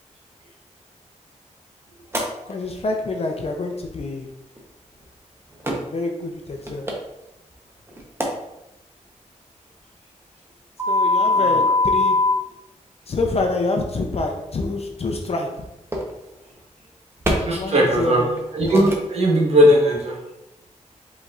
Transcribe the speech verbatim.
Because you strike me like you are going to be very good with Excel. So you have uh, three, so far now you have two part, two, two strike. Two strike, are you, are you big brother in Nigeria?